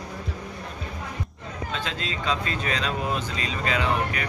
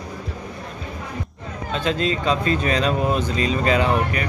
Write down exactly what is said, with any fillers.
अच्छा जी, काफ़ी जो है ना वो जलील वगैरह होके